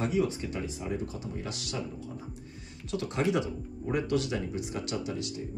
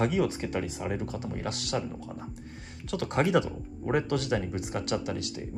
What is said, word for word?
鍵をつけたりされる方もいらっしゃるのかな。ちょっと鍵だとウォレット自体にぶつかっちゃったりして、